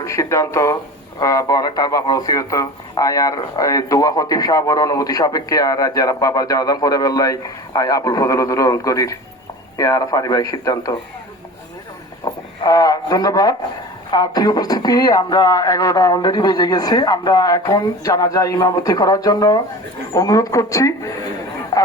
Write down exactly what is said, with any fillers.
সিদ্ধান্ত তার বাবার ওসিয়ত আয়ার দোয়া খতিব সাহেবের অনুমতি সাপেক্ষে আর যারা বাবার জানাজান পরে বেলায় আই আবুল ফজল হুজুর অনুরোধ করি ইয়ার পারিবারিক সিদ্ধান্ত। ধন্যবাদ। প্রিয় উপস্থিতি, আমরা এগারোটা অলরেডি বেজে গেছে। আমরা এখন জানাজা ইমামতি করার জন্য অনুরোধ করছি।